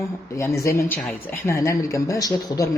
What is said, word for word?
يعني زي ما انت عايزه. احنا هنعمل جنبها شويه خضار